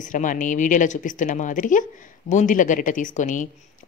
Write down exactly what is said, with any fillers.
మిశ్రమాన్ని వీడియోలో చూపిస్తున్న మాదిరిగా బూందీల గరిట తీసుకొని